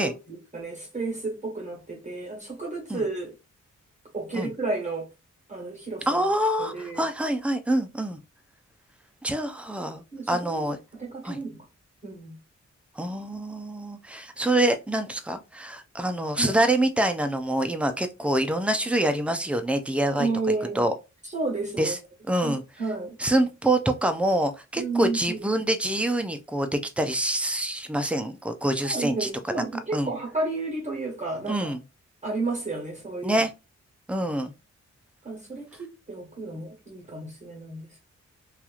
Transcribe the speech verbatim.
え。なんですかね、スペースっぽくなってて、あ、植うん、物置けるうん。くらいの、あの広あさなのあ、はで、いはいはい、うんうん。じゃあ、自分であの、出かけはい。るのか。うん。ああ、それ、なんですか？あの、はい。すだれみたいなのも今結構いろんな種類ありますよね。ディーアイワイ とか行くもう、と。そうですね。です。ううん。はい。寸法とかもう結構自ん。分で自由にこうできたりししません？こう50センチそうですね。まあ、とかなんか。う結構ん。量り売りというか、なんか、うん。ありますよね、そういうの。ね。うん。あ、それ切っておくのもいいかもしれないです。